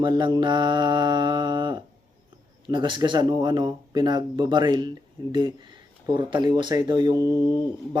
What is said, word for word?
man lang na nagasgasan o ano, pinagbabaril, hindi puro taliwasay daw yung